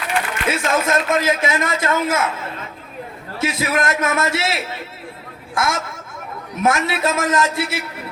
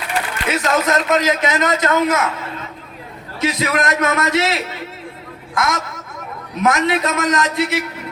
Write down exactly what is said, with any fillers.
इस अवसर पर यह कहना चाहूंगा कि शिवराज मामा जी, आप माननीय कमलनाथ जी की